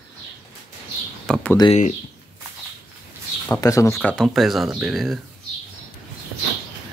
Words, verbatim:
Pra poder... pra peça não ficar tão pesada, beleza?